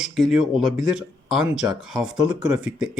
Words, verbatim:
geliyor olabilir. Ancak haftalık grafikte